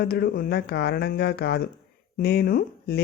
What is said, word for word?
వీరభద్రుడు ఉన్న కారణంగా కాదు, నేను